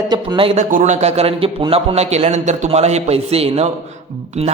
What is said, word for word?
ते पुन्हा एकदा करू नका, कारण की पुन्हा पुन्हा केल्यानंतर तुम्हाला हे पैसे येणं